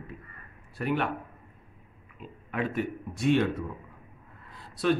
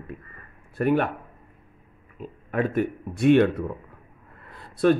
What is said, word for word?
சரிங்களா? அடுத்து ஜி எடுத்துக்கிறோம். ஸோ